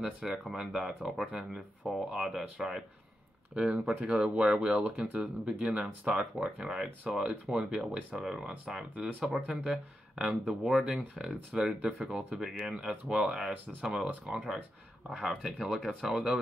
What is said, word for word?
necessarily recommend that opportunity for others, right? In particular, where we are looking to begin and start working, right? So it won't be a waste of everyone's time. This opportunity and the wording, it's very difficult to begin, as well as some of those contracts. I have taken a look at some of those.